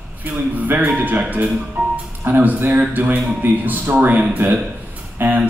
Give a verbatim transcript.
feeling very dejected, and I was there doing the historian bit, and